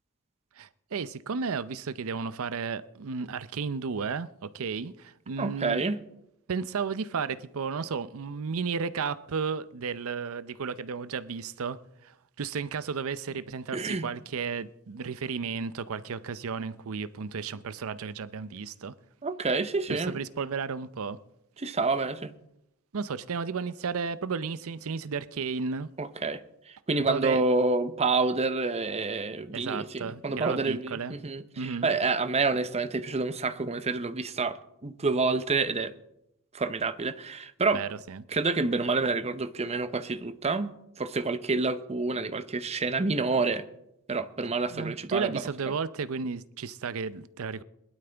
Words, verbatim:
Ehi, siccome ho visto che devono fare mm, Arcane due, ok? Ok, Mm, pensavo di fare tipo, non lo so, un mini recap del- di quello che abbiamo già visto, giusto in caso dovesse ripresentarsi qualche riferimento, qualche occasione in cui appunto esce un personaggio che già abbiamo visto, ok, sì, sì, giusto per rispolverare un po'. ci sta, va bene, sì. Non so, ci teniamo tipo a iniziare proprio all'inizio, inizio, inizio di Arcane, Ok. Quindi dove... quando Powder e Vi, sì, Esatto, quando erano Powder e Vi. piccole. Mhm. Eh, Mhm. a me onestamente è piaciuta un sacco come serie, l'ho vista due volte ed è formidabile. Vero, Però sì. credo che bene o male me la ricordo più o meno quasi tutta, forse qualche lacuna di qualche scena minore, però per male la storia Eh, tu principale l'hai vista due abbastanza. volte, quindi ci sta che te la ricordi.